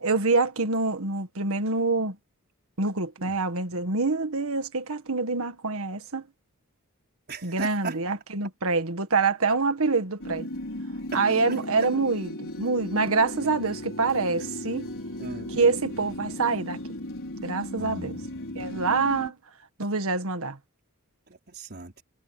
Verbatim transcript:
Eu vi aqui no, no primeiro no, no grupo, né? Alguém dizendo, meu Deus, que cartinga de maconha é essa? Grande, aqui no prédio. Botaram até um apelido do prédio. Aí era, era moído, moído. Mas graças a Deus que parece que esse povo vai sair daqui. Graças a Deus. É lá no vigésimo andar. Interessante.